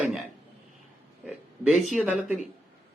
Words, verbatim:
ഞാൻ ദേശീയ തലത്തിൽ